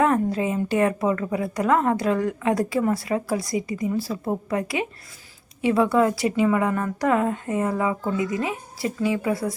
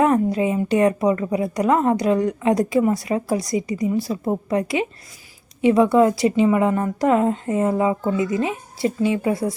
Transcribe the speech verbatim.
ಅಂದರೆ M T R powder ಬರುತ್ತಲ್ಲ ಅದರಲ್ಲಿ ಅದಕ್ಕೆ ಮೊಸರಾಗಿ ಕಲಸಿ ಇಟ್ಟಿದ್ದೀನಿ. ಸ್ವಲ್ಪ ಉಪ್ಪಾಕಿ ಇವಾಗ ಚಟ್ನಿ ಮಾಡೋಣ ಅಂತ ಎಲ್ಲ ಹಾಕ್ಕೊಂಡಿದ್ದೀನಿ. ಚಟ್ನಿ ಪ್ರೊಸೆಸ್